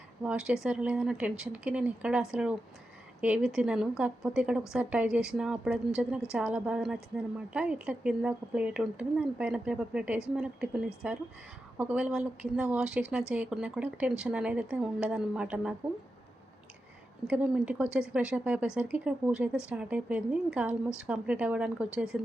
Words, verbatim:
Wash చేశారో లేదన్న టెన్షన్కి నేను ఇక్కడ అసలు ఏవి తినను. కాకపోతే ఇక్కడ ఒకసారి ట్రై చేసిన అప్పుడు నుంచి నాకు చాలా బాగా నచ్చింది అనమాట. ఇట్లా కింద ఒక ప్లేట్ ఉంటుంది, దానిపైన పేపర్ ప్లేట్ వేసి మనకు టిఫిన్ ఇస్తారు. ఒకవేళ వాళ్ళు కింద వాష్ చేసినా చేయకున్నా కూడా టెన్షన్ అనేది అయితే ఉండదన్నమాట నాకు. ఇంకా మేము ఇంటికి వచ్చేసి ఫ్రెష్ అప్ అయిపోయేసరికి ఇక్కడ పూజ అయితే స్టార్ట్ అయిపోయింది. ఇంకా ఆల్మోస్ట్ కంప్లీట్ అవ్వడానికి వచ్చేసింది.